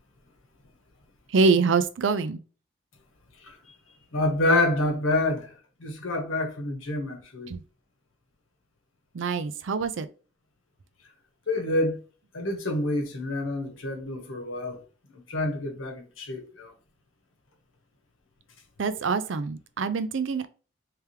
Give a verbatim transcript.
Hey, how's it going? Not bad, not bad. Just got back from the gym actually. Nice. How was it? Pretty good. I did some weights and ran on the treadmill for a while. I'm trying to get back into shape now. That's awesome. I've been thinking